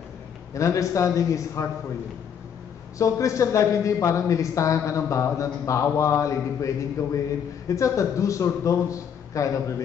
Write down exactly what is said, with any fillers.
And understanding His heart for you. So, Christian life, hindi parang nilistahan ka ng, ba ng bawal, hindi pwedeng gawin. It's not a do's or don'ts kind of relationship.